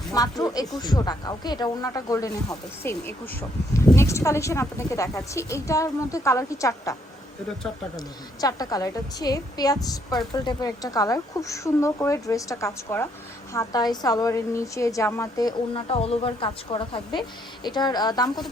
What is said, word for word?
মাত্র একুশশো টাকা। ওকে, এটা ওড়নাটা গোল্ডেনে হবে, সেম একুশশো। নেক্সট কালেকশন আপনাদেরকে দেখাচ্ছি, এইটার মধ্যে কালার কি চারটা, এটা চারটা কালার, চারটা কালার। এটা হচ্ছে পেঁয়াজ পার্পল টাইপের একটা কালার, খুব সুন্দর করে ড্রেসটা কাজ করা, হাতায় সালোয়ারের নিচে জামাতে ওড়নাটা অল ওভার কাজ করা থাকবে। এটার দাম কত